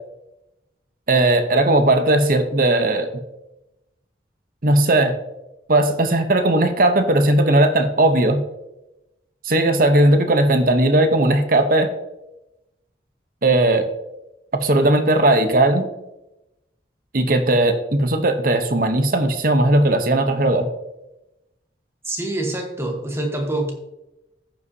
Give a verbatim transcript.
eh, era como parte de, cier- de, no sé, pues, o sea, era como un escape, pero siento que no era tan obvio. Sí, o sea, que siento que con el fentanilo hay como un escape eh, absolutamente radical y que te, incluso te, te deshumaniza muchísimo más de lo que lo hacían otras drogas. Sí, exacto. O sea, tampoco.